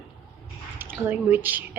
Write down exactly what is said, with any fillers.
language